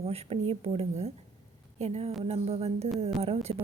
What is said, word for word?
Wash பண்ணியே போடுங்க. ஏன்னா நம்ம வந்து மரம் வச்சு